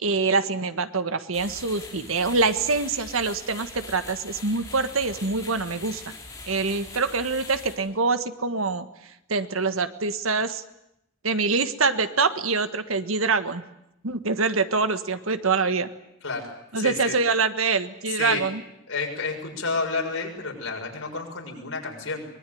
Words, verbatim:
eh, la cinematografía en sus videos, la esencia, o sea, los temas que tratas es muy fuerte y es muy bueno, me gusta. Él creo que es ahorita el que tengo así como dentro de los artistas de mi lista de top y otro que es G-Dragon, que es el de todos los tiempos de toda la vida. Claro. No sé sí, si has sí. oído hablar de él, G-Dragon. Sí, he, he escuchado hablar de él, pero la verdad que no conozco ninguna canción.